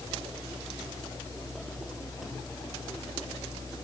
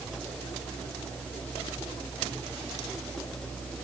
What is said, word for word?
(no speech)